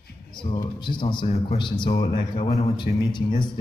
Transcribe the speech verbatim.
So just answer your question. So like uh, when I went to a meeting yesterday,